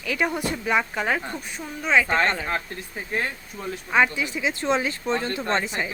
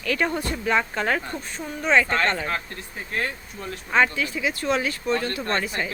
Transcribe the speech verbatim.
এটা হচ্ছে black colour, খুব সুন্দর একটা কালার। আটত্রিশ থেকে চুয়াল্লিশ পর্যন্ত বডি সাইজ।